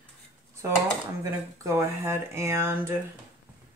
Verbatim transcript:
So I'm going to go ahead and